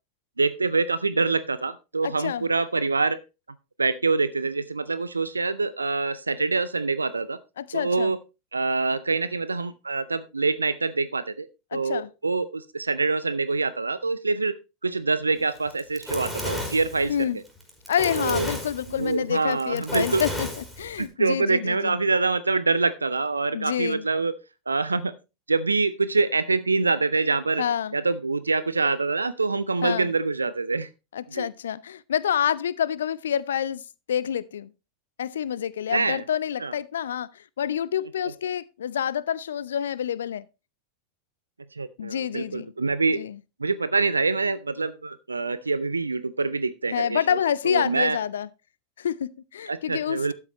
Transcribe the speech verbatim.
देखते हुए काफ़ी डर लगता था, तो हम अच्छा। पूरा परिवार बैठ के वो देखते थे। जैसे मतलब वो शो शायद अ, सैटरडे और संडे को आता था, अच्छा, तो अच्छा। अ, कहीं न कहीं मतलब हम अ, तब लेट नाइट तक देख पाते थे। तो अच्छा। वो उस सैटरडे और संडे को ही आता था, तो इसलिए फिर कुछ दस बजे के आस-पास ऐसे शो आता था, फ़ियर फाइल्स हुँ। करके। अरे हाँ, बिल्कुल, बिल्कुल मैंने तो देखा है हाँ, फ़ियर फाइल। तो शो जी, को जी, देखने जी, में जी। काफ़ी ज़्यादा मतलब डर लगता था और काफ़ी जी। मतलब अ, जब भी कुछ ऐसे सीन्स आते थे जहाँ पर हाँ। या तो भूत या कुछ आता था ना, तो हम कंबल के हाँ। अंदर घुस जाते थे। अच्छा, अच्छा। मैं तो आज भी कभी-कभी फ़ियर फाइल्स देख लेती हूँ, ऐसे ही मज़े के लिए। अब डर हैं? तो नहीं लगता अच्छा। इतना हाँ, बट यूट्यूब पे अच्छा। उसके ज़्यादातर शोज़ जो हैं अवेलेबल हैं। अच्छा, अच्छा। जी, जी, बिल्कुल, जी। बिल्कुल। मैं भी जी। मुझे पता नहीं था ये मैंने मतलब अ, कि अभी भी यूट्यूब पर भी दिखते हैं है, करके बट अब शोज़, हँसी तो आती है मैं ज़्यादा। अच्छा, क्योंकि अच्छा, उस बिल